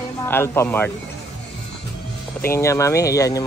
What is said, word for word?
Alphamart. Patingin niya, mami. Ayan yung